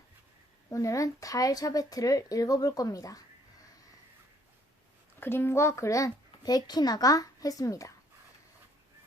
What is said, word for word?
오늘은 달 알파벳을 읽어볼 겁니다. 그림과 글은 백희나가 했습니다.